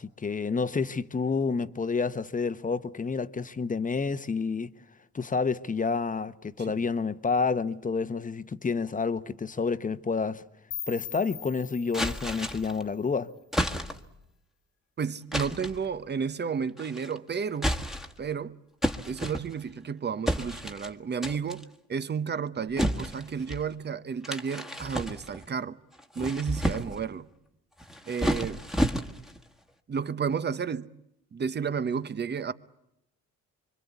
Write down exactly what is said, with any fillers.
Así que no sé si tú me podrías hacer el favor, porque mira que es fin de mes y tú sabes que ya, que todavía no me pagan y todo eso. No sé si tú tienes algo que te sobre que me puedas prestar y con eso yo en ese momento llamo a la grúa. Pues no tengo en este momento dinero, pero, pero, eso no significa que podamos solucionar algo. Mi amigo es un carro taller, o sea que él lleva el, ca- el taller a donde está el carro. No hay necesidad de moverlo. Eh, lo que podemos hacer es decirle a mi amigo que llegue a